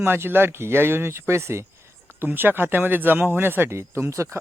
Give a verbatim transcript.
माझी लाडकी या योजनेचे पैसे तुमच्या खात्यामध्ये जमा होण्यासाठी तुमचं खा